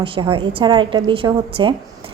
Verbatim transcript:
সমস্যা হয়। এছাড়া আরেকটা বিষয় হচ্ছে